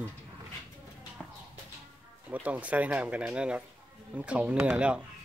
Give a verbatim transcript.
บ่ต้องใส่น้ำขนาดนั้นหรอกมันเข้าเนื้อแล้ว